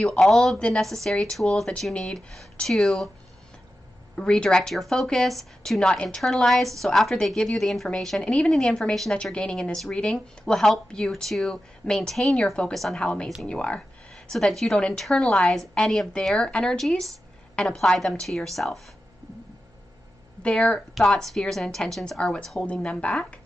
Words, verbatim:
you all of the necessary tools that you need to redirect your focus, to not internalize. So after they give you the information, and even in the information that you're gaining in this reading, will help you to maintain your focus on how amazing you are, so that you don't internalize any of their energies and apply them to yourself. Their thoughts, fears, and intentions are what's holding them back.